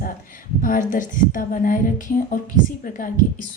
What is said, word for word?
साथ पारदर्शिता बनाए रखें और किसी प्रकार की